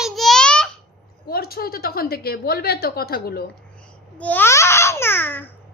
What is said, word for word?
করছোই তো তখন থেকে, বলবে তো কথাগুলো।